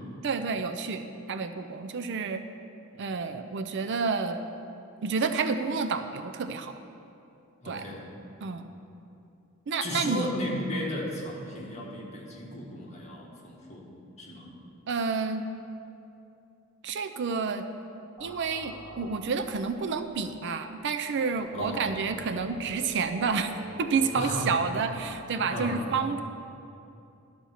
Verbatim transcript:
对对，有去台北故宫，就是呃，我觉得我觉得台北故宫的导游特别好。对，OK，嗯，那据那你说那边的藏品要比北京故宫还要丰富，是吗？呃，这个，因为我我觉得可能不能比吧，但是我感觉哦，可能值钱的比较小的，对吧？就是啊，方